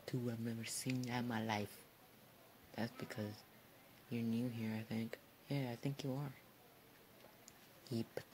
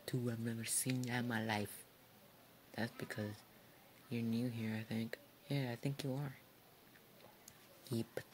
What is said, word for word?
two I've never seen in my life. That's because you're new here, I think. Yeah, I think you are. Yep.